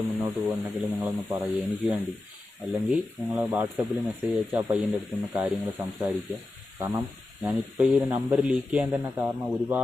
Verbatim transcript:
മുന്നോട്ട് പോകുന്നുണ്ടെങ്കിൽ നിങ്ങളൊന്ന് പറയുക എനിക്ക് വേണ്ടി, അല്ലെങ്കിൽ നിങ്ങൾ വാട്സപ്പിൽ മെസ്സേജ് അയച്ച് ആ പയ്യൻ്റെ അടുത്ത് നിന്ന് കാര്യങ്ങൾ സംസാരിക്കുക. കാരണം ഞാനിപ്പോൾ ഈ ഒരു നമ്പർ ലീക്ക് ചെയ്യാൻ തന്നെ കാരണം ഒരുപാട്